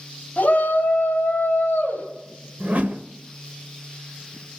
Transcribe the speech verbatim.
(no speech)